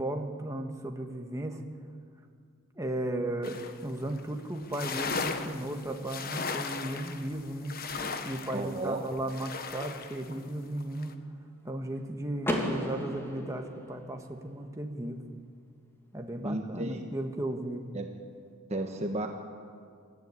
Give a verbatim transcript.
forma, um plano de sobrevivência, é, usando tudo que o pai dele ensinou para manter ele vivo, né? E o pai dele estava lá machucado, ferido, e o menino dá um jeito de usar as habilidades que o pai passou para manter vivo. É bem bacana, Entendi. Pelo que eu vi. É, deve ser bacana.